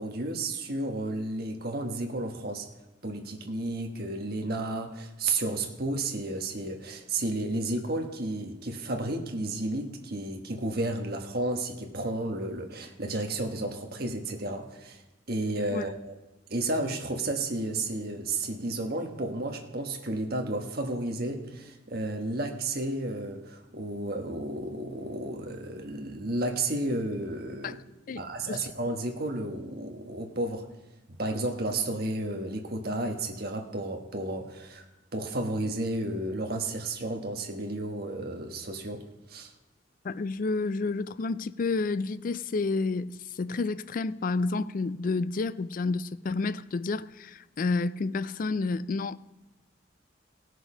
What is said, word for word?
Dieu sur les grandes écoles en France. Polytechnique, euh, l'E N A, Sciences Po, c'est euh, c'est- c'est les, les écoles qui, qui fabriquent les élites qui, qui gouvernent la France et qui prennent le- le- la direction des entreprises, et cetera. Et, euh, Ouais. et ça, je trouve ça, c'est c'est- c'est désolant. Et pour moi, je pense que l'État doit favoriser euh, l'accès euh, au, au- euh, l'accès Ah, euh, à, et à ces aussi. grandes écoles aux, aux pauvres. Par exemple, instaurer euh, les quotas, et cetera, pour, pour, pour favoriser euh, leur insertion dans ces milieux euh, sociaux. Enfin, Je, je, je trouve un petit peu euh, l'idée, c'est, c'est très extrême, par exemple, de dire ou bien de se permettre de dire euh, qu'une personne euh, non